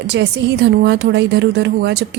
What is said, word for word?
जैसे ही धनुआ थोड़ा इधर उधर हुआ, जबकि